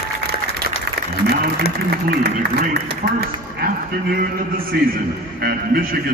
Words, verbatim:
And now to conclude the great first afternoon of the season at Michigan